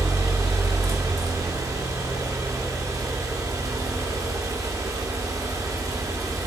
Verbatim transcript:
(no speech)